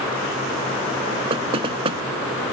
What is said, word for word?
(no speech)